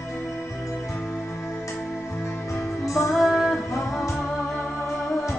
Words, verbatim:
My heart